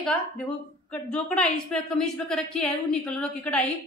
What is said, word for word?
देखो जो कढ़ाई इस पे कमीज पे कर रखी है ऊनी कलरों की कढ़ाई